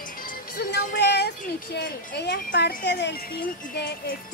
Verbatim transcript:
Su nombre es Michelle. Ella es parte del team de